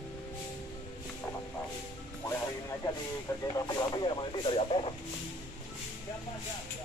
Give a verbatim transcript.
Mulai hari ini aja dikerjain rapi-rapi ya, nanti dari atas.